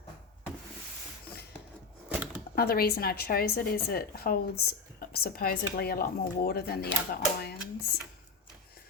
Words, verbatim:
Another reason I chose it is it holds supposedly a lot more water than the other irons.